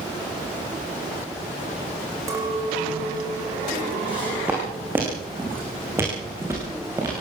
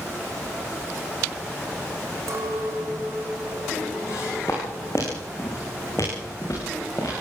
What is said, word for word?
(no speech)